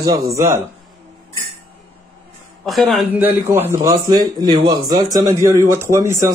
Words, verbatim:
حاجه غزاله. اخيرا عندنا لكم واحد البغاسلي اللي هو غزال، الثمن ديالو هو ثلاثة آلاف وخمسمية